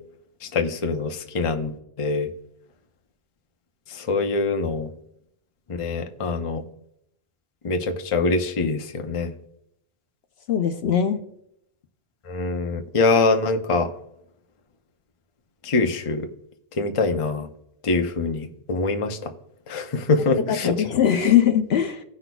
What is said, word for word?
したりするの好きなんで、そういうのね、あの、めちゃくちゃ嬉しいですよね。そうですね。うん、いやーなんか九州行ってみたいなっていうふうに思いました。よかったです。